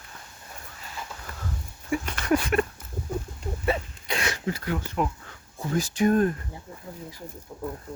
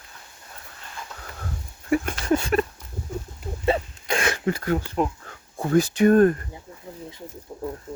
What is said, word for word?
Відкрив свого. Кубистю. Я тут вирішив,